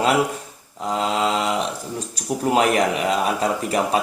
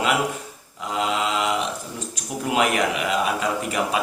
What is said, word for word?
uh, cukup lumayan uh, antara tiga sampai empat